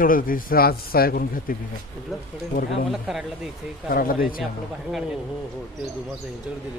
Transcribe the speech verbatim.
तेवढं आज सहाय्य करून घ्या ते कराडला द्यायचं.